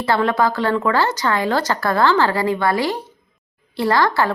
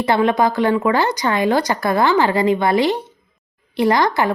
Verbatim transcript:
తమలపాకులను కూడా ఛాయ్లో చక్కగా మరగనివ్వాలి. ఇలా కలుపు